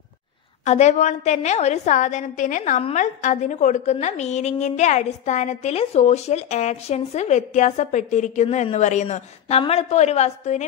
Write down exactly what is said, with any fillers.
അതേപോലെ തന്നെ ഒരു സാധനത്തിന് നമ്മൾ അതിന് കൊടുക്കുന്ന മീനിങ്ങിന്റെ അടിസ്ഥാനത്തിൽ സോഷ്യൽ ആക്ഷൻസ് വ്യത്യാസപ്പെട്ടിരിക്കുന്നു എന്ന് പറയുന്നു. നമ്മളിപ്പോൾ ഒരു വസ്തുവിന്